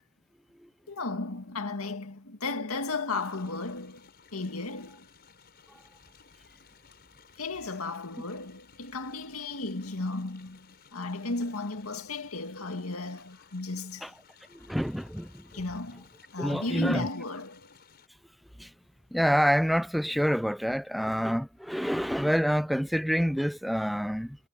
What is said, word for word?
No, I mean like that that's a powerful word. Failure. Failure is a powerful word. It completely, you know, uh, depends upon your perspective, how you're just, you know, uh, viewing that word. Yeah, I'm not so sure about that. Uh, well, uh, considering this. Um,